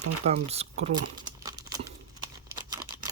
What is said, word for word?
Ang thumb screw.